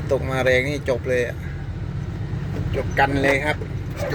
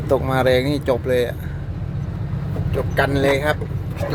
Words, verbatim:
ตกมาแรงนี่จบเลยอ่ะจบกันเลยครับ